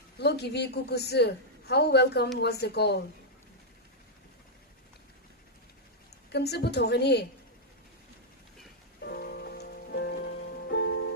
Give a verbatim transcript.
Lokivi kukusu, how welcome was the call. Kamsa butogani.